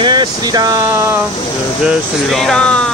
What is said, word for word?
Jai Shri Ram, Jai Jai Shri Ram.